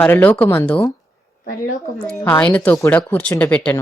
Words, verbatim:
పరలోకమందు ఆయనతో కూడా కూర్చుండబెట్టెను.